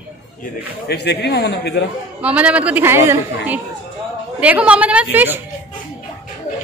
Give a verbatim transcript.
ये देखो फिश देख रही है मोहम्मद, इधर मोहम्मद अहमद को दिखाया इधर। देखो मोहम्मद अहमद फिश